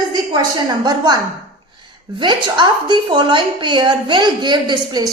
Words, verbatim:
is the question number one. Which of the following pair will give displacement?